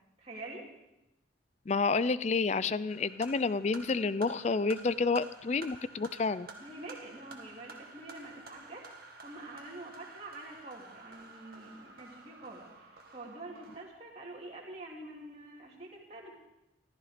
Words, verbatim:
تخيلي. ما هقولك ليه، عشان الدم لما بينزل للمخ ويفضل كده وقت طويل ممكن تموت فعلا. ما هي ماتت، ما هو يبقى بس هي لما اتعالجت هم اعلنوا وفاتها على الفور، يعني ما كانش فيه خالص، فودوها المستشفى فقالوا ايه قبل يعني من عشان هي كانت